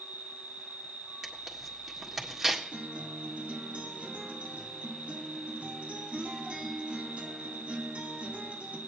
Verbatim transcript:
(no speech)